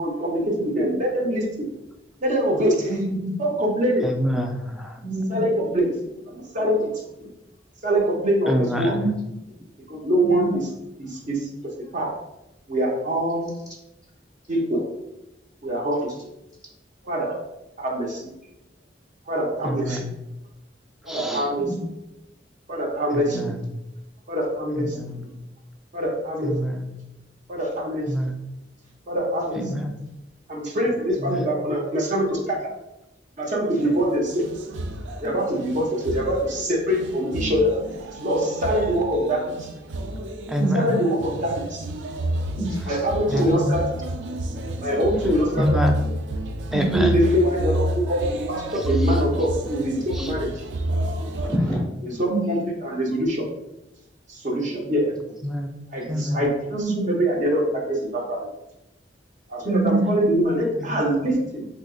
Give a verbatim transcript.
on communicating with them. Let them listen. Let them obey. Stop complaining. Silent complaints. Silent it. Silent complaint of this one. Because no one is, is, is justified. We are all equal. We are all equal. Father, have mercy. Father, have mercy. Father, have mercy. Father, have mercy. Father, have mercy. Father, have mercy. Father, have mercy. Father, have mercy. I'm praying for this family that when it's time to scatter, it's time to divorce themselves. They are about to divorce themselves. They are about to separate from each other. Lord, silent the work of darkness. Silent the work of darkness. My family will not start. My own children will not start. Amen. Pastor, a man of God, in his marriage. Resolve conflict and resolution. Solution here. I, I cancel every agenda of darkness in that family. As soon as I'm calling the woman, let her listen.